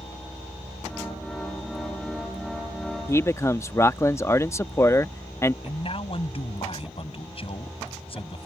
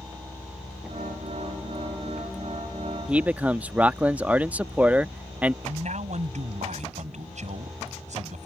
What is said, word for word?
He becomes Rocklin's ardent supporter and... And now undo my bundle, Joe, said the